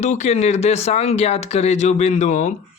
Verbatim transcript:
बिंदु के निर्देशांक ज्ञात करें जो बिंदुओं